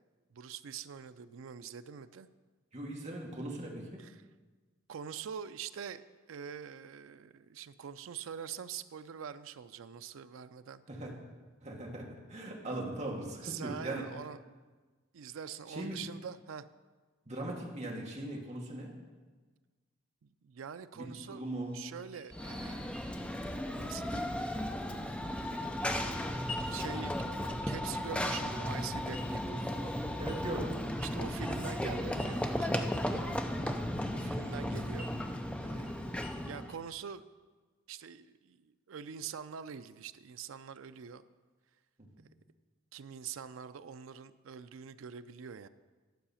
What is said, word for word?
Bruce Willis'in oynadığı, bilmiyorum izledin mi de? Yo, izlemedim. Konusu ne peki? Konusu işte eee, şimdi konusunu söylersem spoiler vermiş olacağım. Nasıl vermeden? Anladım, tamam, sıkıntı Sen yok. aynen Yani onu izlersin. şey Onun mi? dışında ha Dramatik mi yani? Şey ne? Konusu ne? yani Bilim kurgu konusu mu? şöyle, nasıl diyeyim, şey, hepsi görmüştür Aysel'i. Evet, gördüm. İşte o filmden geliyor. Filmden geliyor. Ya konusu işte ölü insanlarla ilgili, işte insanlar ölüyor. Kimi insanlar da onların öldüğünü görebiliyor yani.